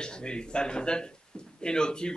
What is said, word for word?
Very excited about that. You know, keyboard